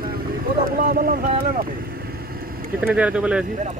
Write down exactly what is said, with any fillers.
कितनी देर जो बोले जी?